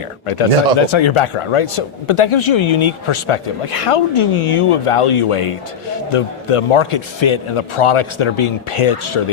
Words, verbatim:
right? That's no. not, that's not your background, right? So, but that gives you a unique perspective. Like, how do you evaluate the the market fit and the products that are being pitched or the